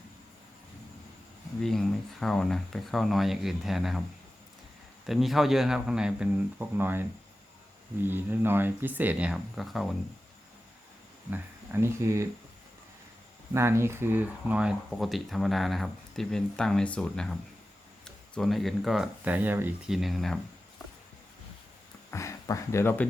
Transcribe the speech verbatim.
วิ่งไม่เข้านะไปเข้านอยอย่างอื่นแทนนะครับแต่มีเข้าเยอะครับข้างในเป็นพวกนอยวีหรือนอยพิเศษเนี่ยครับก็เข้านะอันนี้คือหน้านี้คือนอยปกติธรรมดานะครับที่เป็นตั้งในสูตรนะครับส่วนในอื่นก็แตกแยกไปอีกทีหนึ่งนะครับไปเดี๋ยวเราไป